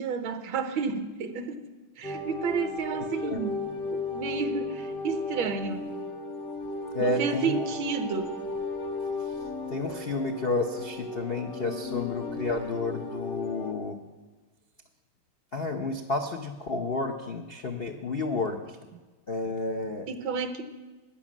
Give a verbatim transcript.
da Princesa. Me pareceu assim, meio estranho. Não é, fez sentido. Tem um filme que eu assisti também que é sobre o criador do... Ah, um espaço de coworking que chama WeWork. É... E como é que